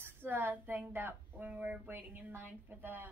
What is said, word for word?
the thing that when we're waiting in line for the